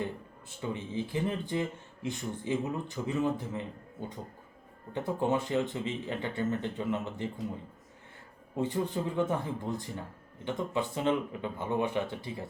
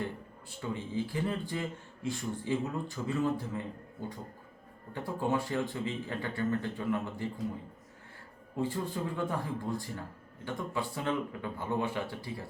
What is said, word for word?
Story, এইখানের যে issues এগুলো ছবির মাধ্যমে উঠুক। ওটা তো কমার্শিয়াল ছবি, এন্টারটেনমেন্টের জন্য আমরা দেখুমই, ওইসব ছবির কথা আমি বলছি না। এটা তো পার্সোনাল একটা ভালোবাসা আছে, ঠিক আছে।